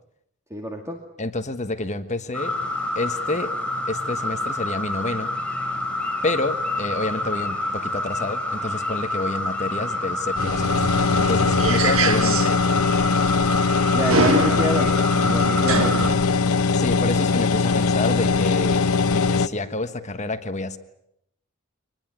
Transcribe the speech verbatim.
Sí, correcto. Entonces, desde que yo empecé, este, este semestre sería mi noveno, pero eh, obviamente voy un poquito atrasado, entonces ponle que voy en materias del séptimo semestre. Entonces, me queda solo un año y medio. Ya, ya no te queda, no te queda mucho. Sí, por eso es que me puse a pensar de que, de que si acabo esta carrera, ¿qué voy a hacer?